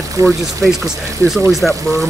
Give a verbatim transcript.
gorgeous face, because there's always that mom